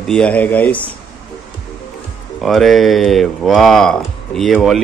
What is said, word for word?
दिया है गाइस। अरे वाह, ये वॉल्यूम